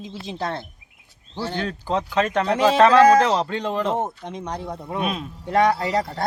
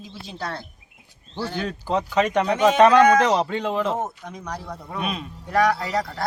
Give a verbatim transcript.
ની ચિંતા નહીં. હું કોત ખાલી તમે કહો તમારા મોઢે વાપરી લો વડો. અમે મારી વાત સાંભળો. પેલા આઈડિયા